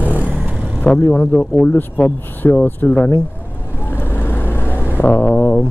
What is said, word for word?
Probably one of the oldest pubs here still running. Um,